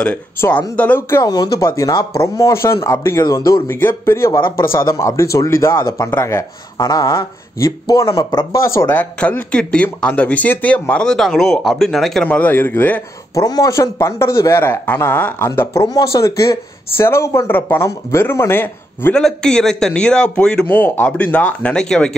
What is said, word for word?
So அந்த அளவுக்கு அவங்க வந்து பார்த்தீங்கன்னா ப்ரொமோஷன் அப்படிங்கிறது வந்து ஒரு மிகப்பெரிய வரப்பிரசாதம் அப்படின்னு சொல்லி தான் அதை பண்ணுறாங்க. ஆனால் இப்போ நம்ம பிரபாஸோட கல்கி டீம் அந்த விஷயத்தையே மறந்துட்டாங்களோ அப்படின்னு நினைக்கிற மாதிரி தான் இருக்குது. ப்ரொமோஷன் பண்ணுறது வேற, ஆனால் அந்த ப்ரொமோஷனுக்கு செலவு பண்ணுற பணம் வெறுமனே விழலுக்கு இறைத்த நீராக போயிடுமோ அப்படின்னு தான் நினைக்க வைக்க